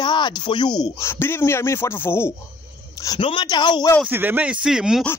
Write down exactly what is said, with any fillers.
hard for you. Believe me, I mean for, for who? No matter how wealthy they may seem,